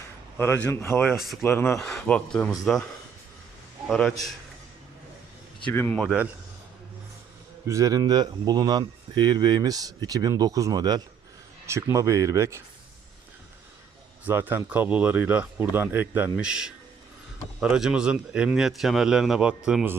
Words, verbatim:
Aracın hava yastıklarına baktığımızda araç iki bin model. Üzerinde bulunan airbag'imiz iki bin dokuz model. Çıkma bir airbag. Zaten kablolarıyla buradan eklenmiş. Aracımızın emniyet kemerlerine baktığımızda